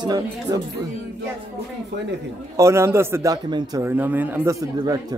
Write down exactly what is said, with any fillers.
No, no, yes, looking for anything. Oh no, I'm just the documenter, you know what I mean? I'm just the director.